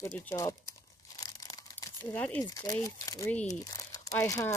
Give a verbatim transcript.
good a job. So that is day three. I have